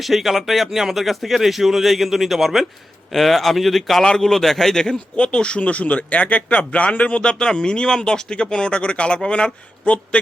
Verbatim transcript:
সেই কালারটাই আপনি আমাদের কাছ থেকে রেশিও অনুযায়ী কিন্তু নিতে পারবেন। আমি যদি কালারগুলো দেখাই, দেখেন কত সুন্দর সুন্দর, এক একটা ব্র্যান্ডের মধ্যে আপনারা মিনিমাম দশ থেকে পনেরোটা করে কালার পাবেন, আর প্রত্যেক